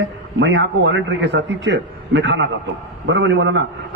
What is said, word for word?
मैं यहाँ को वॉलंटरी के साथ टीचर मैं खाना खाता हूँ, बराबर नहीं बोला ना।